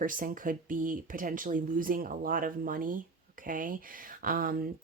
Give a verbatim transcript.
person could be potentially losing a lot of money. Okay. Um,